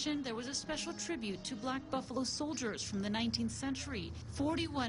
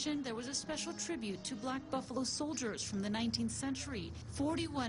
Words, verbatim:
There was a special tribute to black buffalo soldiers from the nineteenth century. forty-one